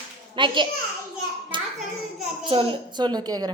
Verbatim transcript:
நான் கே சொல்லு சொல்லு கேட்குறேன்.